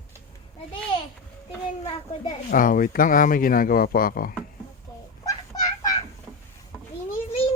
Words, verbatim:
Daddy, tingnan mo ako dad. Ah, wait lang ah, may ginagawa po ako.